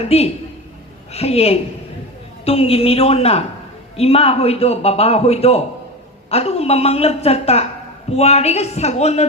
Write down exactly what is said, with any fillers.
di hayeng tunggi mirona ima hoido baba hoido adu mamanglap chata puari ga sagon